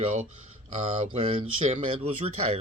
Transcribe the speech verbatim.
ago uh, when Shaman was retired.